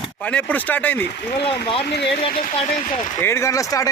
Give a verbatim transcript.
పని ఎప్పుడు స్టార్ట్ అయింది? మార్నింగ్ ఏడు గంటలకు స్టార్ట్ అయింది సార్. ఏడు గంటలకు స్టార్ట్